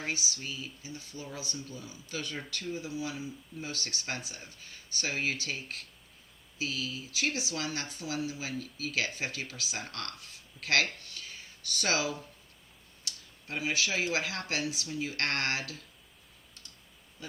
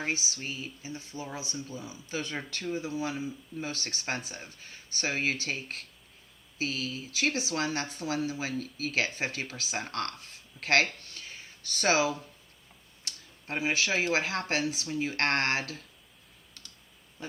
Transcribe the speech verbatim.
Very sweet, and the florals in bloom. Those are two of the one most expensive. So you take the cheapest one, that's the one when you get fifty percent off, okay? So, but I'm going to show you what happens when you add,